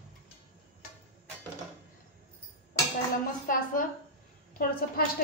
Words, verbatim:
आता मस्त असं थोडंसं फास्ट